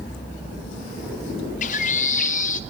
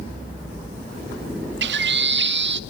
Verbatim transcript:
(no speech)